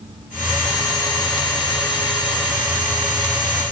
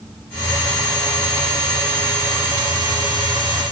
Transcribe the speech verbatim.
(no speech)